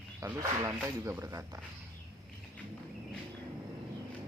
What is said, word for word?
Lalu si lantai juga berkata,